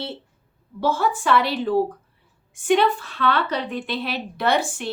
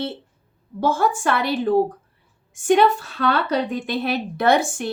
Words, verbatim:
बहुत सारे लोग सिर्फ हाँ कर देते हैं डर से